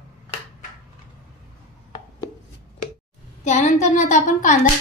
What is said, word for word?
त्यानंतर ना आता आपण कांदा